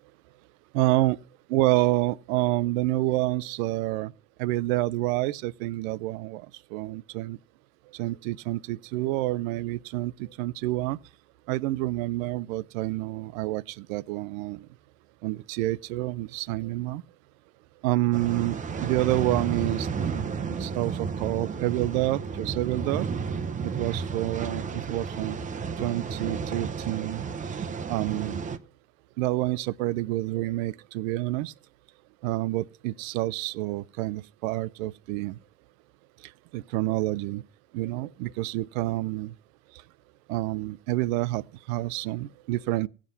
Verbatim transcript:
Um, well, um, the new ones are a bit Dead Rise. I think that one was from twenty twenty-two or maybe twenty twenty-one. I don't remember, but I know I watched that one on, on the theater, on the cinema. Um, the other one is, is also called Evil Dead, just Evil Dead. It was for it was from twenty thirteen. Um, that one is a pretty good remake, to be honest. Um, but it's also kind of part of the the chronology, you know, because you can um, Evil Dead had, has some different